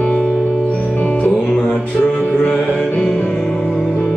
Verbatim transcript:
Pull my truck right in.